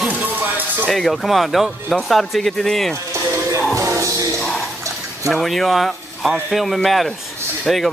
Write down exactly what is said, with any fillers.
There you go. Come on. Don't don't stop until you get to the end. And then when you're on, on film, it matters. There you go.